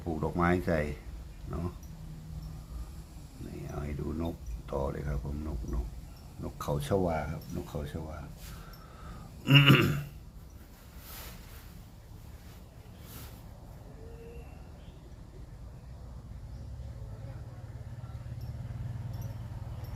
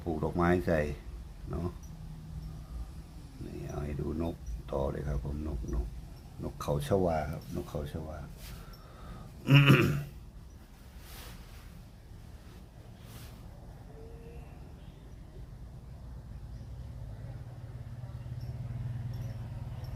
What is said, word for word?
ปลูกดอกไม้ใส่เนาะนี่เอาให้ดูนกต่อเลยครับผมนกนกนกเขาชวาครับนกเขาชวา